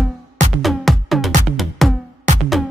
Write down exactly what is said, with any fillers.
(no speech)